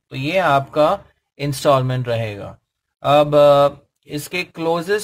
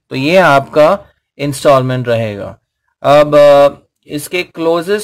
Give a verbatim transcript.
तो ये आपका इंस्टॉलमेंट रहेगा। अब इसके क्लोजेस्ट